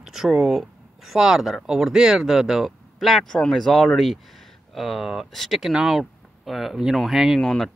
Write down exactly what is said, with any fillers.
through farther. Over there, the, the platform is already uh, sticking out, uh, you know, hanging on the